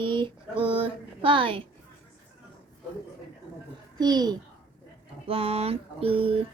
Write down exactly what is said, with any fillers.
four, five, three, one, two,